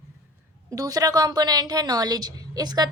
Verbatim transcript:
दूसरा कंपोनेंट है नॉलेज। इसका